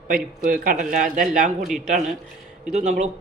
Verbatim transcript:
പരിപ്പ്, കടല ഇതെല്ലാം കൂടിയിട്ടാണ് ഇത് നമ്മൾ